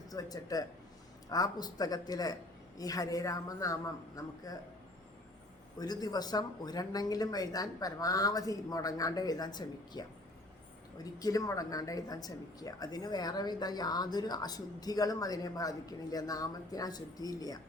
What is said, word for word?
വെച്ചിട്ട് ആ പുസ്തകത്തിൽ ഈ ഹരേ രാമനാമം നമുക്ക് ഒരു ദിവസം ഒരെണ്ണെങ്കിലും എഴുതാൻ പരമാവധി മുടങ്ങാണ്ട് എഴുതാൻ ശ്രമിക്കുക. ഒരിക്കലും മുടങ്ങാണ്ട് എഴുതാൻ ശ്രമിക്കുക. അതിന് വേറെ വിധ യാതൊരു അശുദ്ധികളും അതിനെ ബാധിക്കുന്നില്ല. നാമത്തിന് അശുദ്ധിയില്ല.